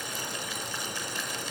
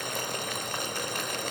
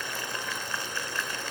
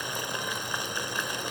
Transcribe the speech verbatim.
(no speech)